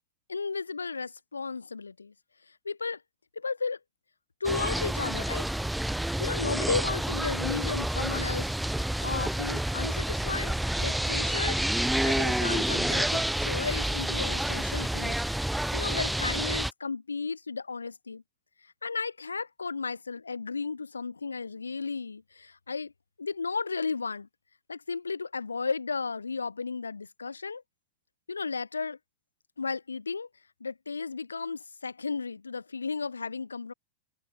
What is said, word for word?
Invisible responsibilities. People people feel too competes with the honesty. And I have caught myself agreeing to something I really I did not really want, like simply to avoid uh, reopening the discussion. You know, later while eating, the taste becomes secondary to the feeling of having compromised.